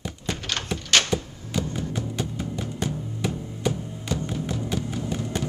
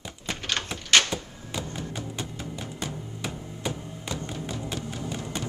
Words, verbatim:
(no speech)